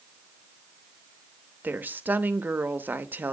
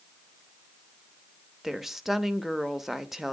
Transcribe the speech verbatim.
They're stunning girls, I tell